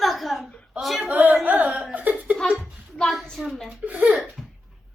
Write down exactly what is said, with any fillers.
Bakalım. Şimdi bakacağım ben.